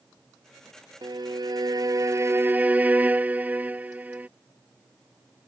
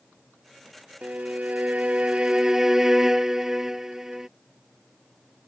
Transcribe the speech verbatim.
(no speech)